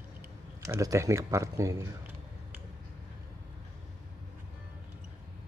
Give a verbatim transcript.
Ada teknik partnya ini.